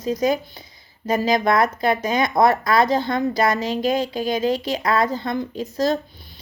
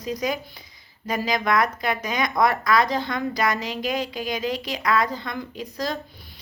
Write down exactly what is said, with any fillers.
से धन्यवाद करते हैं। और आज हम जानेंगे कह रहे कि आज हम इस